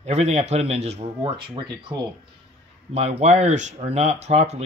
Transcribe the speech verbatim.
everything I put them in just works wicked cool. My wires are not properly